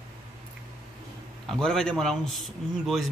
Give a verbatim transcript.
Agora vai demorar uns um, dois